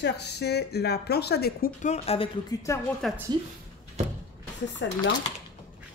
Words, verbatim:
Chercher la planche à découpe avec le cutter rotatif, c'est celle-là.